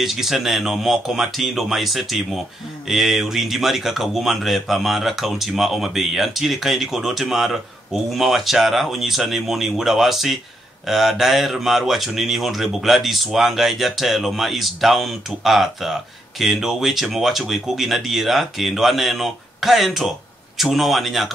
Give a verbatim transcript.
giseneno moko matindo ma isetimo mm. e urindi mari kaka woman rep mar county ma Homa Bay. Antiere kaendi kod ote mar Ouma Wachara onyisa ni moni wuda wasi uh, daer mar wacho ni Honorable Gladys Wanga e jatelo ma is down to earth kendo weche mo wacho go ikogi na diera kendo aneno kaento chuno wani nyaka